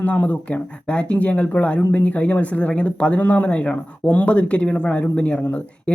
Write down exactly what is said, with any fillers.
ഒന്നാമതൊക്കെയാണ്. Batting ചെയ്യാൻ കൽപ്പുള്ള അരുൺ ബെന്നി കഴിഞ്ഞ മത്സരത്തിൽ ഇറങ്ങിയത് പതിനൊന്നാമനായിട്ടാണ്. ഒമ്പത് വിക്കറ്റ് വീണപ്പോഴാണ് അരുൺ ബെന്നി ഇറങ്ങുന്നത്.